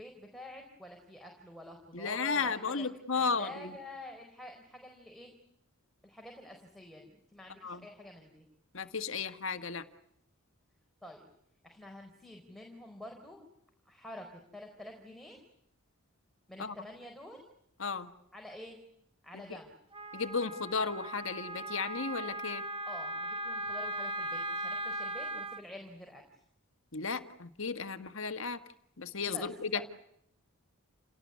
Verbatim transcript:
البيت بتاعك ولا في اكل ولا خضار؟ لا بقول لك فاضي. الحاجه اللي ايه الحاجات الاساسيه دي انت ما عندكش آه. اي حاجه من دي؟ ما فيش اي حاجه لا. طيب احنا هنسيب منهم برضو حركه ثلاثة آلاف جنيه من آه. الثمانيه دول اه على ايه؟ على جنب. نجيب بهم خضار وحاجه للبيت يعني ولا كيف؟ اه نجيب بهم خضار وحاجه في البيت، مش هنفرش البيت ونسيب العيال من غير اكل. لا اكيد اهم حاجه الاكل، بس هي الظروف اجت